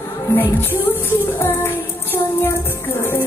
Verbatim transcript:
này chú chim ơi cho nhắn cười